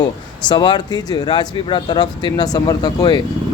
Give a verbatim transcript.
સવારથી જ રાજપીપળા તરફ તેમના સમર્થકોએ